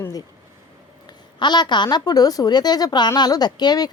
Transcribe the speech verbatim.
అలా కానప్పుడు సూర్యతేజ ప్రాణాలు దక్కేవి